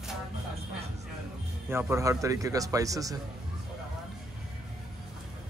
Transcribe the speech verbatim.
यहाँ पर हर तरीके का स्पाइसेस है।